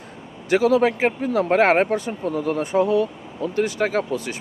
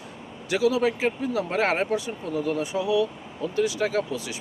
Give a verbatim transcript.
যে কোনো ব্যাংকের পিন নাম্বারে আড়াই পার্সেন্ট প্রণোদনা সহ উনত্রিশ টাকা পঁচিশ